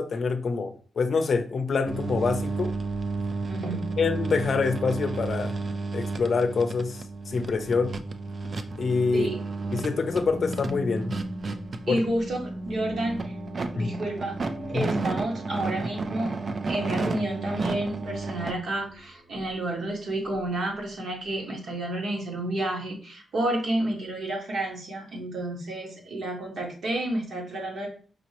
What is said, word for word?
tener como, pues no sé, un plan como básico, Ujú. en dejar espacio para explorar cosas sin presión y, Sí. y siento que esa parte está muy bien. Y Porque, justo, Jordan, disculpa, estamos ahora mismo en una reunión también personal acá en el lugar donde estoy con una persona que me está ayudando a organizar un viaje porque me quiero ir a Francia. Entonces la contacté y me está tratando de